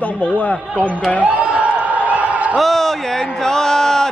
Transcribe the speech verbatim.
當冇啊，過唔計啊？哦，贏咗啊！